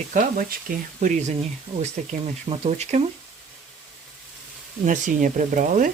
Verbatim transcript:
Кабачки порізані ось такими шматочками. Насіння прибрали.